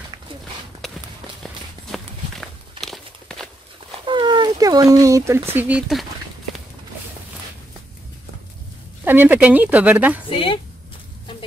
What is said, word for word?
Ay, qué bonito el chivito. También pequeñito, ¿verdad? Sí.